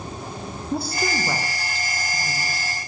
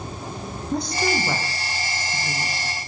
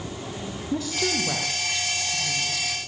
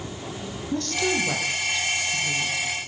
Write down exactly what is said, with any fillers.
Mister West, please.